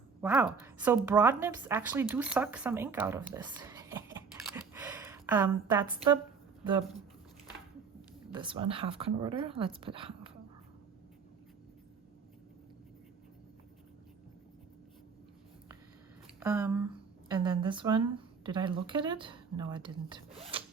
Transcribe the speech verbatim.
Wow, so broad nibs actually do suck some ink out of this. um, that's the, the, this one, half converter. Let's put half. Um, and then this one, did I look at it? No, I didn't.